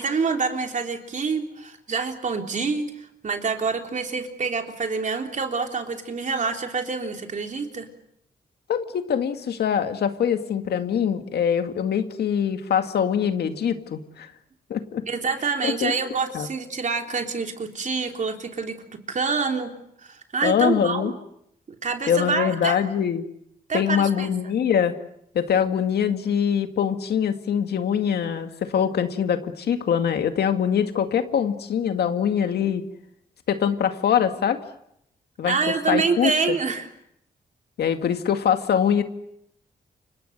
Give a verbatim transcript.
Você me mandaram mensagem aqui, já respondi, mas agora eu comecei a pegar pra fazer minha unha, porque eu gosto, é uma coisa que me relaxa fazer unha, você acredita? Sabe que também isso já, já foi assim para mim? É, eu, eu meio que faço a unha e medito. Eu Exatamente, aí tenho eu gosto assim de tirar cantinho de cutícula, fica ali cutucando. Ai, tão Aham. bom. Eu, Cabeça na vai, até, verdade, até tenho para uma de pensar. agonia, eu tenho agonia de pontinha assim de unha. Você falou o cantinho da cutícula, né? Eu tenho agonia de qualquer pontinha da unha ali espetando para fora, sabe? Vai Ah, eu encostar e também puxa. tenho. E aí por isso que eu faço a unha.